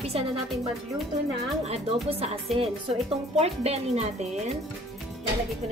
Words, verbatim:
Pisa na natin magluto ng adobo sa asin. So, itong pork belly natin, lalagay ko na